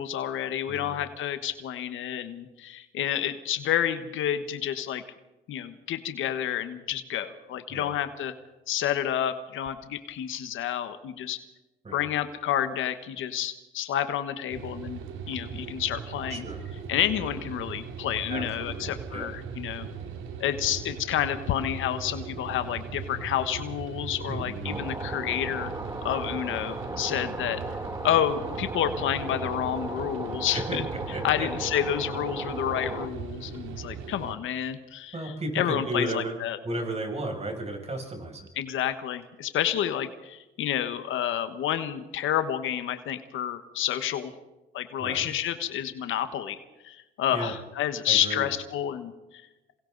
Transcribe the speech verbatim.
rules already. We don't have to explain it, and it, it's very good to just like you know get together and just go. Like you don't have to set it up. You don't have to get pieces out. You just bring out the card deck. You just slap it on the table, and then you know you can start playing. And anyone can really play Uno, except for you know. It's it's kind of funny how some people have like different house rules, or like even the creator of Uno said that, oh, people are playing by the wrong rules. I didn't say those rules were the right rules. And it's like, come on, man. Well, people Everyone can do plays whatever, like that. Whatever they want, right? They're going to customize it. Exactly. Especially like, you know, uh, one terrible game I think for social like relationships right. is Monopoly. Uh, yeah, that is stressful and